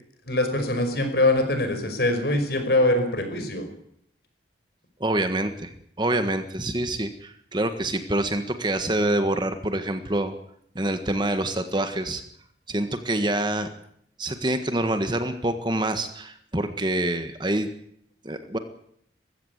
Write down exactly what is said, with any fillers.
las personas siempre van a tener ese sesgo y siempre va a haber un prejuicio. Obviamente, obviamente, sí, sí, claro que sí, pero siento que ya se debe de borrar, por ejemplo, en el tema de los tatuajes. Siento que ya se tiene que normalizar un poco más, porque hay, eh, bueno,